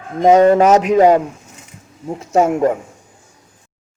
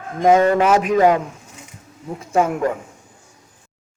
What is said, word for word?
নয়নাভিরাম Muktangan.